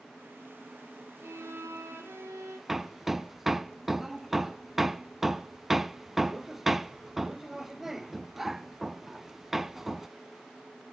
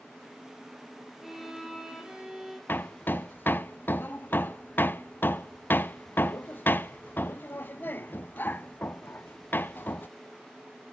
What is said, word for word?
(no speech)